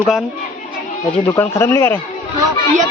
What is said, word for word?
दुकान, अजी दुकान खत्म नहीं कर रहे?